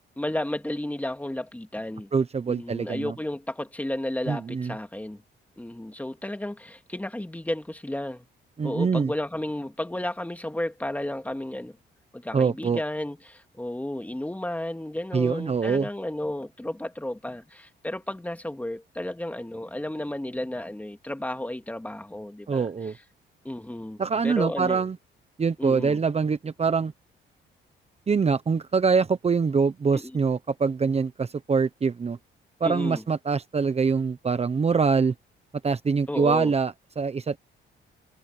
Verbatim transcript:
Mala madali nila akong lapitan. Approachable Mm, talaga 'no? ayoko yung takot sila na lalapit Mm. sa'kin. Mhm, so talagang kinakaibigan ko sila. Oo, 'pag Mm. wala kaming 'pag wala kami sa work para lang kaming ano, Opo. magkakaibigan, oo, inuman, Ayun, gano'n. oo. Talagang ano, tropa-tropa. Pero 'pag nasa work, talagang ano, alam naman nila na ano, eh, trabaho ay trabaho, 'di ba? Oo. Mhm, 'Tsaka ano 'no, pero ano, eh parang yun po dahil mm. nabanggit niyo parang yun nga, kung kagaya ko po yung bo boss Mm. niyo kapag ganyan ka-supportive 'no, parang mas Mm. mataas talaga yung parang moral, mataas din yung Oo. tiwala sa isa't